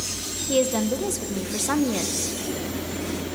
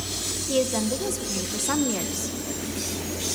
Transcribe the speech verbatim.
He has done business with me for some years.